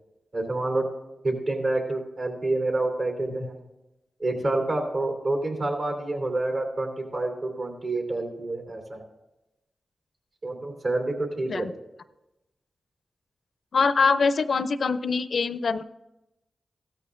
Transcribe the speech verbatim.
जैसे मान लो फिफ्टीन का एल पी ए मेरा पैकेज है एक साल का, तो दो तीन साल बाद ये हो जाएगा twenty five to twenty eight L P A ऐसा है। तो तुम सैलरी तो ठीक है। और आप वैसे कौन सी कंपनी एम कर